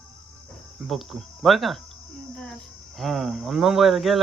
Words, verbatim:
बघ तू बरं का. हम्म मग मुंबईला गेला